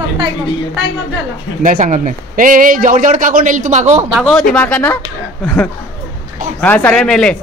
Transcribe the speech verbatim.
नाही सांगत नाही. ए जवळ जवळ का कोण नेली तू मागो मागो दिमाग ना. हा सर्व मेले.